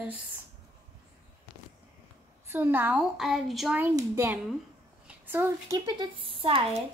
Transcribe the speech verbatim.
So now I have joined them. So keep it aside.